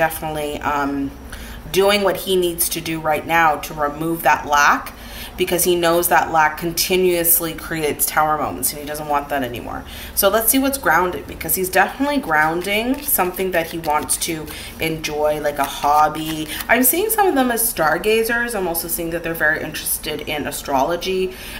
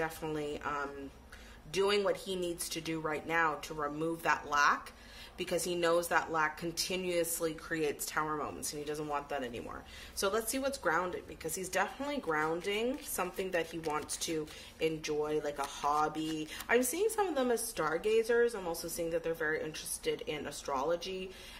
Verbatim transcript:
definitely um, doing what he needs to do right now to remove that lack, because he knows that lack continuously creates tower moments and he doesn't want that anymore. So let's see what's grounded, because he's definitely grounding something that he wants to enjoy, like a hobby. I'm seeing some of them as stargazers. I'm also seeing that they're very interested in astrology.